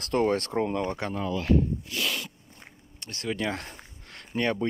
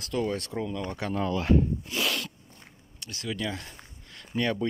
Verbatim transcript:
Скромного канала. Сегодня необычно.